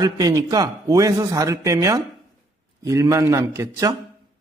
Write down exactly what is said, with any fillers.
사를 빼니까 오에서 사를 빼면 일만 남겠죠?